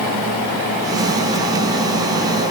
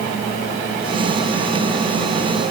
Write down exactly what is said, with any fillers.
(no speech)